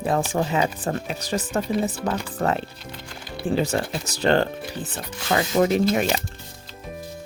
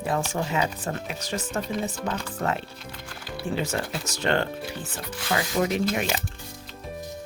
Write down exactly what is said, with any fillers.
They also had some extra stuff in this box, like I think there's an extra piece of cardboard in here. Yeah.